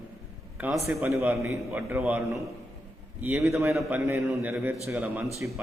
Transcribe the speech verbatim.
కాసే పని వారిని వడ్రవారును ఏ విధమైన పనినైనా నెరవేర్చగల మంచి